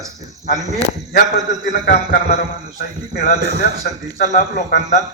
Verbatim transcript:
असतील. आणि मी ह्या पद्धतीनं काम करणारा माणूस आहे की मिळालेल्या संधीचा लाभ लोकांना